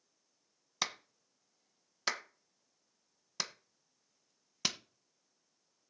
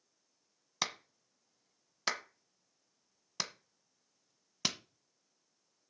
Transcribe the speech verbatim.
(no speech)